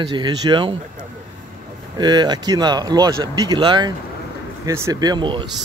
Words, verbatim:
Região, é, aqui na loja Big Lar, recebemos